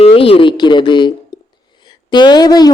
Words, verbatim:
இருக்கிறது. தேவையுள்ள